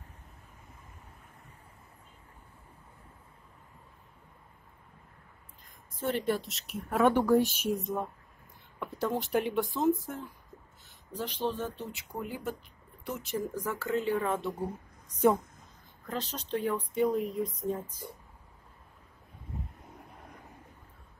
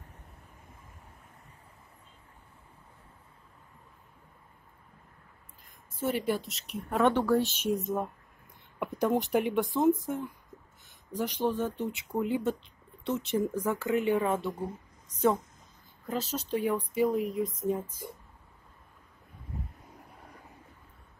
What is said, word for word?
Все, ребятушки, радуга исчезла. А потому что либо солнце зашло за тучку, либо тучи закрыли радугу. Все. Хорошо, что я успела ее снять.